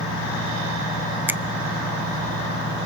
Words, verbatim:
(no speech)